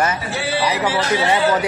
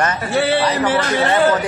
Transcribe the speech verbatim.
भाई का बहुत ही